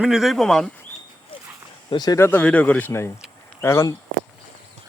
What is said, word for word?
আমি নিজেই প্রমাণ তো সেটা তো ভিডিও করিস নাই এখন